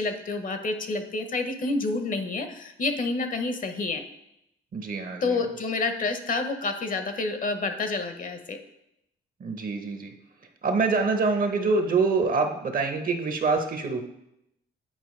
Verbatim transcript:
लगते हो, बातें अच्छी लगती हैं, शायद ये कहीं झूठ नहीं है, ये कहीं न कहीं सही है। जी हाँ, तो जी हाँ। जो मेरा ट्रस्ट था वो काफ़ी ज़्यादा फिर अ, बढ़ता चला गया ऐसे। जी, जी, जी। अब मैं जानना चाहूँगा कि जो जो आप बताएँगे कि एक विश्वास की शुरू